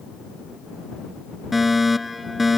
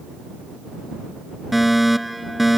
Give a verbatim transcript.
(no speech)